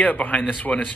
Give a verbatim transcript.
Behind this one is